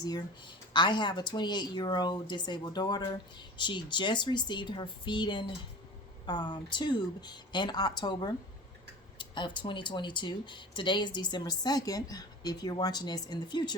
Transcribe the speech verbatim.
easier. I have a twenty-eight year old disabled daughter. She just received her feeding um, tube in October of twenty twenty-two. Today is December second. If you're watching this in the future,